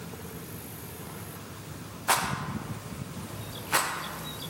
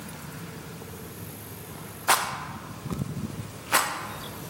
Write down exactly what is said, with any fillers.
(no speech)